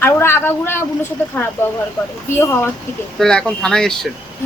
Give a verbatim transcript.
আর ওরা আগাগোড়া বুনের সাথে খারাপ ব্যবহার করে বিয়ে হওয়ার থেকে। তাহলে এখন থানায় এসছেন?